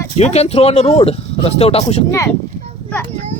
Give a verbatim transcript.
You can throw on the road. रस्त्यावर टाकू शकते.